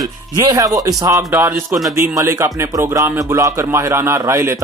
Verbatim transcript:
ये है वो इसहाक डार जिसको नदीम मलिक अपने प्रोग्राम में बुलाकर माहिराना राय लेता